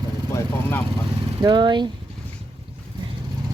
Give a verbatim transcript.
ปล่อยฟองน้ำครับเลย